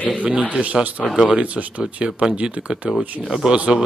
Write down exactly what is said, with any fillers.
В Нити Шастра говорится, что те пандиты, которые очень образованы,